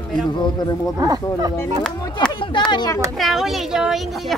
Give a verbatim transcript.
Y nosotros tenemos otra historia también. Tenemos muchas historias, Raúl y yo, Ingrid.